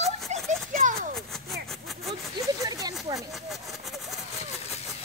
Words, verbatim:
Here, well, you can do it again for me.